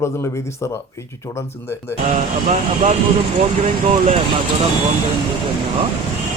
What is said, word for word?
ప్రజలను వేధిస్తారా వేచి చూడాల్సిందే.